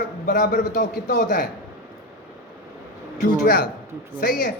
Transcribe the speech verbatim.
बराबर बताओ कितना होता है, टू ट्वेल्व। सही है,